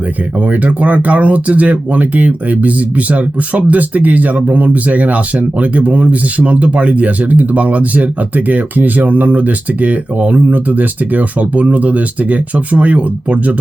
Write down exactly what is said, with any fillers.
দেখে। এবং এটার করার কারণ হচ্ছে যে অনেকেই এই ভিজিট ভিসার সব দেশ থেকেই যারা ভ্রমণ ভিসা এখানে আসেন, অনেকে ভ্রমণ ভিসা সীমান্ত পাড়ি দিয়ে আসেন, কিন্তু বাংলাদেশের থেকে এশিয়ার অন্যান্য দেশ থেকে, অনুন্নত দেশ থেকে, স্বল্প উন্নত দেশ থেকে সবসময় পর্যটক